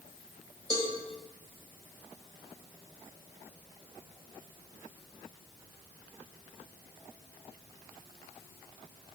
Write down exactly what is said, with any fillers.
(no speech)